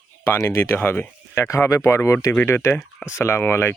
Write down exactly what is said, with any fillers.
পানি দিতে হবে। দেখা হবে পরবর্তী ভিডিওতে। আসসালামু আলাইকুম।